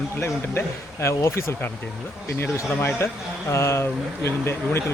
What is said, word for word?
യൂണിറ്റിൻ്റെ ഓഫീസ് ഉദ്ഘാടനം ചെയ്യുന്നത്. പിന്നീട് വിശദമായിട്ട് ഇതിൻ്റെ യൂണിറ്റ്